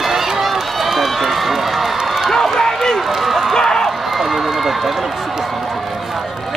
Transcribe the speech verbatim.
Go, baby! Let's go!